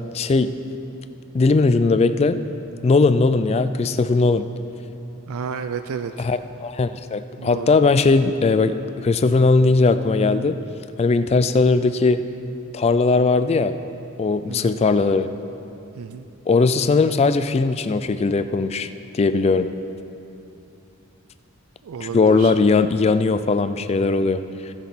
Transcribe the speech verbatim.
Şey, dilimin ucunda bekle. Nolan Nolan ya. Christopher Nolan. Ha, evet evet. Ha, aynen işte. Hatta ben şey e, bak, Christopher Nolan deyince aklıma geldi. Hani bir Interstellar'daki tarlalar vardı ya. O mısır tarlaları. Hı hı. Orası sanırım sadece film için o şekilde yapılmış diye biliyorum. Çünkü oralar Olabilir. yan- yanıyor falan bir şeyler oluyor.